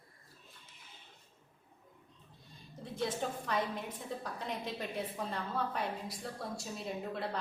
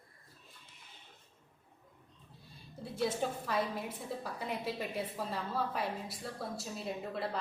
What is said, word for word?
ఇది జస్ట్ ఒక five minutes అయితే పక్కన అయితే పెట్టేసుకుందాము. ఆ ఫైవ్ మినిట్స్లో కొంచెం ఈ రెండు కూడా